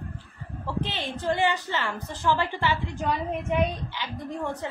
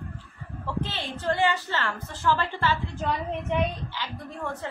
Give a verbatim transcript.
ওকে চলে আসলাম। সো সবাই একটু তাড়াতাড়ি জয়েন হয়ে যাই, একদমই হচ্ছে